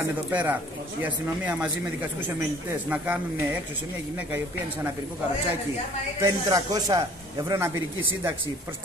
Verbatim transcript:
Εδώ πέρα η αστυνομία μαζί με δικαστικούς εμελητές να κάνουν έξω σε μια γυναίκα η οποία είναι σε αναπηρικό καροτσάκι, παίρνει τριακόσια ευρώ αναπηρική σύνταξη.